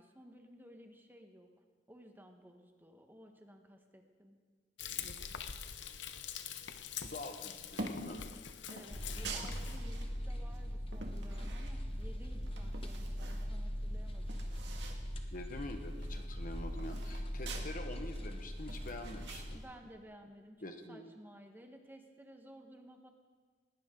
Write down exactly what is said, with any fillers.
Son bölümde öyle bir şey yok. O yüzden bozdu. O açıdan kastettim. Su altı. Evet. yedide vardı son bölüm ama yediydi sanki. Ben hatırlayamadım. yedi miydi? Hiç hatırlayamadım ya. Testere onu izlemiştim. Hiç beğenmemiştim. Ben de beğenmedim. Çok Geçtim. saçmaydı. Hele testere zor duruma falan.